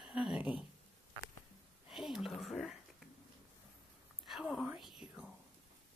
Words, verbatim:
Hi. Hey, lover. How are you?